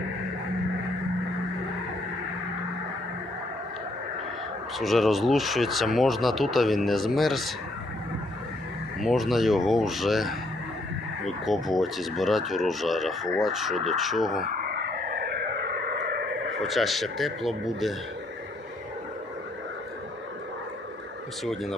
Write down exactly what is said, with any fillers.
Вже розлущується, можна тут, а він не змерз, можна його вже викопувати і збирати урожай, рахувати що до чого. Хоча ще тепло буде. Сьогодні